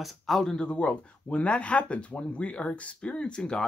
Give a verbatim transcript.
us out into the world. When that happens, when we are experiencing God